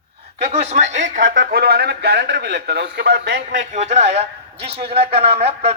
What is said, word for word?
क्योंकि उसमें एक खाता खोलवाने में गारंटर भी लगता था। उसके बाद बैंक में एक योजना आया जिस योजना का नाम है